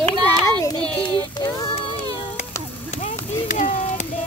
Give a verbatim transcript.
birthday to you. Happy birthday.